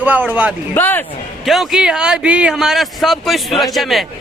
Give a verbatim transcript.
उड़वा दिए बस, क्योंकि अभी हमारा सब कुछ सुरक्षा में है।